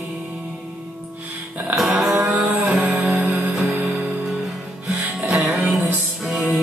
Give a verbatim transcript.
I